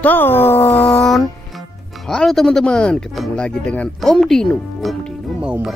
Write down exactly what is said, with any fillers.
Ton. Halo teman-teman, ketemu lagi dengan Om Dino. Om Dino mau